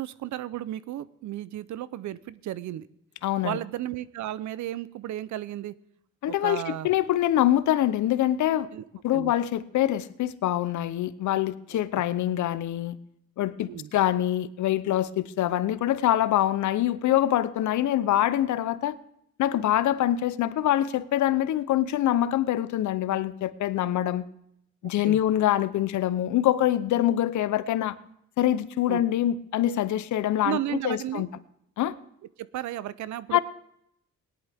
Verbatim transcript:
చూసుకుంటారు ఇప్పుడు మీకు మీ జీవితంలో ఒక బెనిఫిట్ జరిగింది. అవునండి. వాళ్ళిద్దరిని మీకు ఆళ్ళ మీద ఏం ఇప్పుడు ఏం కలిగింది? అంటే ఒక వాళ్ళు చెప్పినయి ఇప్పుడు నేను నమ్ముతానండి. ఎందుకంటే హ్మ్. ఓకే ఇప్పుడు అండి. వాళ్ళు చెప్పే రెసిపీస్ బావున్నాయి. వాళ్ళిచ్చే ఓకే. ట్రైనింగ్ గానీ, ఆహ్, టిప్స్ హ్మ్. గానీ, వెయిట్ లాస్ టిప్స్ అవన్నీ కూడా చాలా బావున్నాయి. ఉపయోగపడుతున్నాయి. నేను వాడిన తర్వాత నాకు బాగా పనిచేసినప్పుడు వాళ్ళు చెప్పే దాని మీద ఇంకొంచెం నమ్మకం పెరుగుతుందండి. వాళ్ళు చెప్పేది నమ్మడం, ఓకే. జెన్యూన్‌గా అనిపించడము. ఇంకొక ఇద్దరు ముగ్గురికి ఎవరికైనా సరే ఇది ఆ! చూడండి అని సజెస్ట్ చేయడం లాంటివి ఉందండి చేస్తూ అలాగండి? ఉంటాం. ఆ? మీరు చెప్పారా ఎవరికైనా ఇప్పుడు ఆ